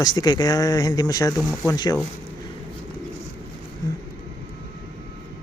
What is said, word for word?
plastic eh, kaya hindi masyadong makuha siya oh.